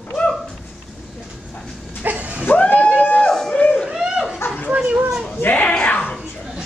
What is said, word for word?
twenty-one. Yeah!